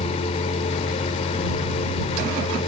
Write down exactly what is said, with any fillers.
(no speech)